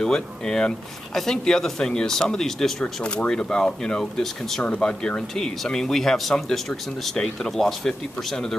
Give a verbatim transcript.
do it. And I think the other thing is some of these districts are worried about, you know, this concern about guarantees. I mean, we have some districts in the state that have lost fifty percent of their